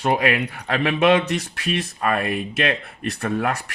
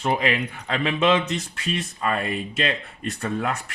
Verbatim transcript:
So, and I remember this piece I get is the last piece